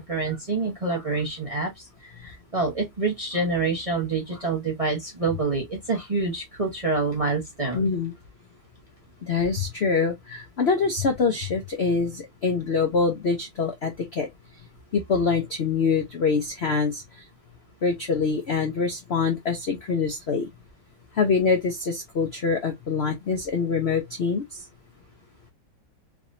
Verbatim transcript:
conferencing and collaboration apps, well, it bridged generational digital divides globally. It's a huge cultural milestone. Mhm. That is true. Another subtle shift is in global digital etiquette. People learn to mute, raise hands virtually, and respond asynchronously. Have you noticed this culture of politeness in remote teams?